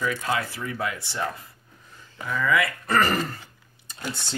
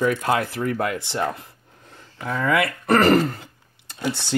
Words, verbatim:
Raspberry Pi three by itself. All right, let's see.